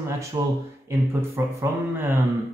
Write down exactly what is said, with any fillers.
actual input from, from um,